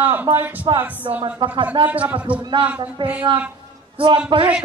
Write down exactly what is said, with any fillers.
March Park, so matbakat natin kapatulog na, kan penga, so ang